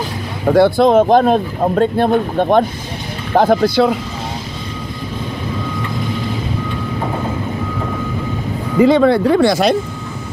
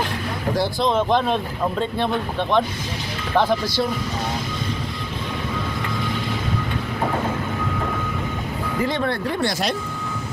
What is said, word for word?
thirty-eight, kuan, ang brake niya mo, kuan, taas sa pressure. Dili ba, dili ba na-assign?